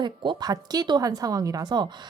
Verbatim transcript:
했고 받기도 한 상황이라서